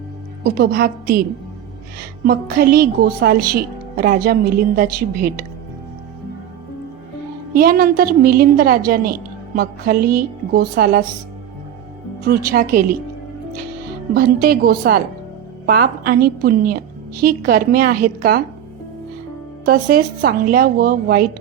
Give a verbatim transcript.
उपभाग तीन. मख्खली गोसालशी राजा मिलिंदाची भेट. यानंतर मिलिंद राजाने मख्खली गोसालास पृच्छा केली. भन्ते गोसाल, पाप आणि पुण्य ही कर्मे आहेत का? तसेच चांगल्या व वाईट